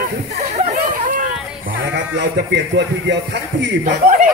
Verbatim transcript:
มาแล้วครับเราจะเปลี่ยนตัวทีเดียวทั้งทีม